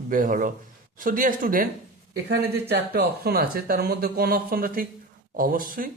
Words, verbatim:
বের হলো। So dear student, এখানে যে চারটে অপশন আছে তার মধ্যে কোন অপশনটা ঠিক? অবশ্যই